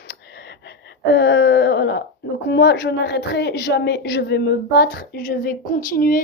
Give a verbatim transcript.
Euh, voilà. Donc moi, je n'arrêterai jamais. Je vais me battre. Je vais continuer